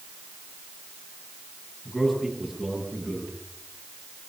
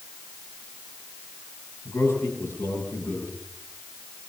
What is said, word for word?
Grosbeak was gone for good.